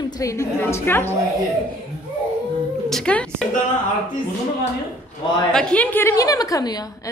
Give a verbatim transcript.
Training'de çıkar. Çıkar. Bakayım Kerim yine mi kanıyor?